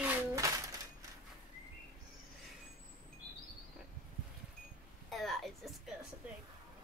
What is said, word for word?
you. And that is disgusting.